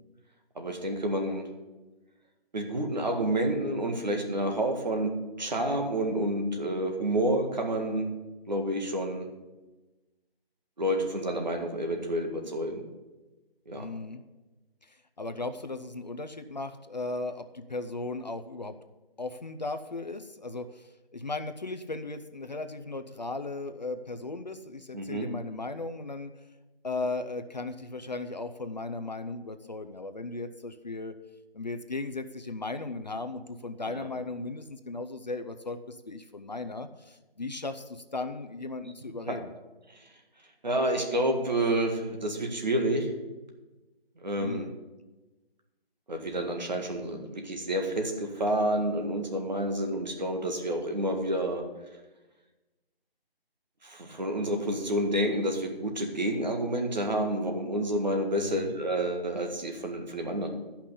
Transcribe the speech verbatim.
Aber ich denke, man mit guten Argumenten und vielleicht 'ner Hauch von Charme und und, äh, Humor kann man, glaube ich, schon Leute von seiner Meinung eventuell überzeugen. Ja. Mhm. Aber glaubst du, dass es 'n Unterschied macht, äh, ob die Person auch überhaupt offen dafür ist? Also, ich meine natürlich, wenn du jetzt 'ne relativ neutrale, äh, Person bist, ich erzähle dir Mhm. meine Meinung und dann, äh, äh, kann ich dich wahrscheinlich auch von meiner Meinung überzeugen. Aber wenn du jetzt zum Beispiel wenn wir jetzt gegensätzliche Meinungen haben und du von deiner Ja. Meinung mindestens genauso sehr überzeugt bist wie ich von meiner, wie schaffst du's dann, jemanden zu überreden? Ja, ich glaube, äh, das wird schwierig. Ähm Mhm. weil wir dann anscheinend schon so wirklich sehr festgefahren in unserer Meinung sind und ich glaube, dass wir auch immer wieder v von unserer Position denken, dass wir gute Gegenargumente haben, warum unsere Meinung besser, äh, als die von von dem anderen.